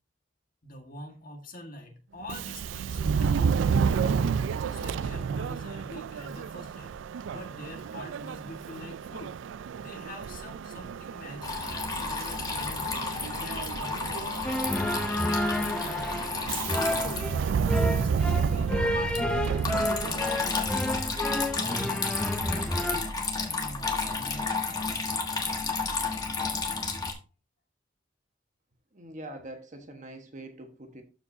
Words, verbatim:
the warmth of sunlight. All these things creatures will have closer weak at the first time, but their heart must be filled like full. They have some something magic that they never find in their Yeah, that's such a nice way to put it.